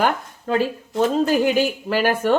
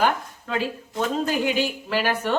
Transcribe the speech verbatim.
ನೋಡಿ ಒಂದು ಹಿಡಿ ಮೆಣಸು,